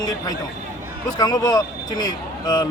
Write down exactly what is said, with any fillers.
फायदा plus kanggo bo chini